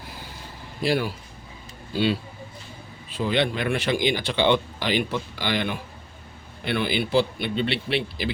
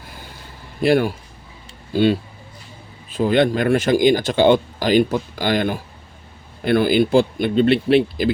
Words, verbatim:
Yan o. Mm. So yan, mayroon na siyang in at saka out, uh, input. Ayan uh, o. Ayan o, input. Nagbi-blink-blink.